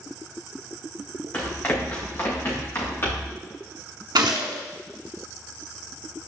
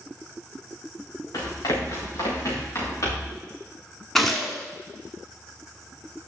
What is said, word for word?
(no speech)